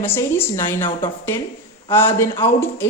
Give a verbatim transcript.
Mercedes nine out of ten. Uh, then Audi